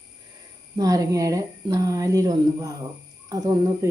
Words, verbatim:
നാരങ്ങയുടെ നാലിലൊന്ന് ഭാഗം അതൊന്ന്